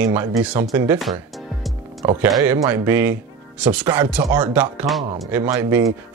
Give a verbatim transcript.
It might be something different. Okay, it might be subscribe to art dot com. It might be